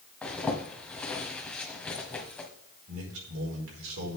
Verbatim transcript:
Next moment I saw